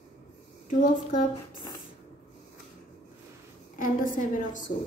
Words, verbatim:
Two of Cups and the Seven of Swords.